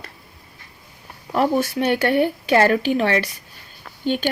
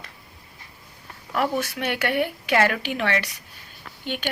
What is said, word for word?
अब उसमें एक है कैरोटीनॉइड्स। ये क्या